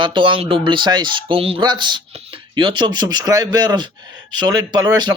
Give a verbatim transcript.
ato ang double size. Congrats YouTube subscriber, solid followers na